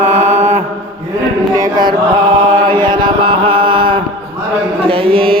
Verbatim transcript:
हिरण्यगर्भाय नमः जये